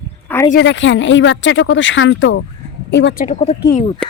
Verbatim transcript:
আর এই যে দেখেন এই বাচ্চাটা কত শান্ত, এই বাচ্চাটা কত কিউট।